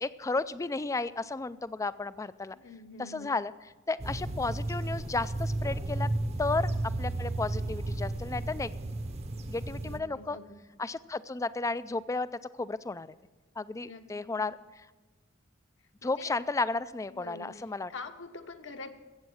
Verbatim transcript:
एक खरोच भी नाही आई असं म्हणतो बघा आपण भारताला, हं, हं, तसं हं. झालं. तर अशा पॉझिटिव्ह न्यूज जास्त स्प्रेड केल्या तर आपल्याकडे पॉझिटिव्हिटी जास्त नाहीतर निगेटिव्हिटीमध्ये लोकं अगदी. अशाच खचून जातील आणि झोपेवर त्याचं खोबरंच होणार आहे ते. अगदी ते नक्कीच. होणार. झोप म्हणजे शांत लागणारच नाही कोणाला बरोबर. असं मला वाटतं. काम होतं पण घरात